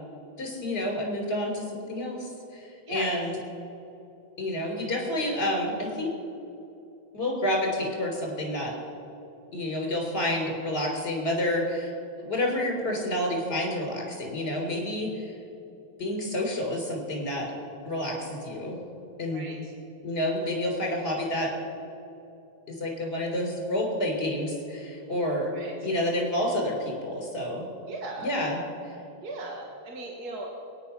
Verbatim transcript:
just, you know, I moved on to something else. And, you know, you definitely, um, I think will gravitate towards something that, you know, you'll find relaxing, whether whatever your personality finds relaxing, you know, maybe being social is something that relaxes you. And, you know, maybe you'll find a hobby that is like a, one of those role play games or, you know, that involves other people. So, yeah.